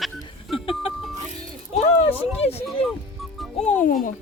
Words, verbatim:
와 신기해 신기해. 어머 어머 어머.